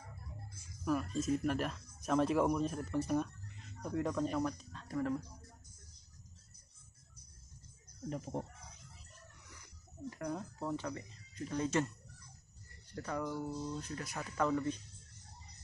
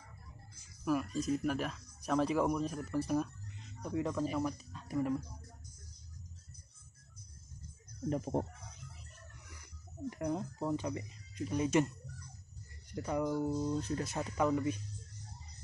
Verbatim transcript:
Nah, di sini pun ada, sama juga umurnya satu tahun setengah, tapi udah banyak yang mati nah, teman-teman. Ada pokok, ada pohon cabai sudah legend, sudah tahu sudah satu tahun lebih.